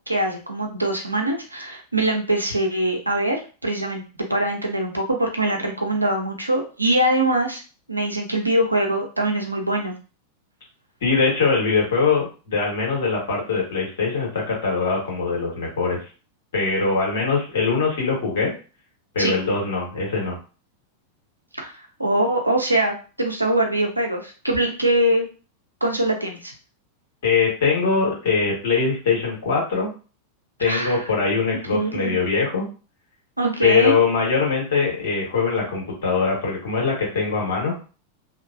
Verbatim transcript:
que hace como dos semanas me la empecé a ver precisamente para entender un poco porque me la recomendaba mucho y además me dicen que el videojuego también es muy bueno. Sí, de hecho, el videojuego, de al menos de la parte de PlayStation, está catalogado como de los mejores. Pero al menos el uno sí lo jugué, pero el Sí. dos no, ese no. O, o sea, ¿te gusta jugar videojuegos? ¿Qué, pl- qué consola tienes? Eh, tengo eh, PlayStation cuatro, tengo por ahí un Ok, Xbox medio viejo, ok, pero mayormente eh, juego en la computadora, porque como es la que tengo a mano,